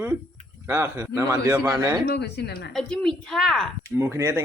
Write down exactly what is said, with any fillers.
না না মান দিবা পারে না এটি মিঠা মুখ নিয়ে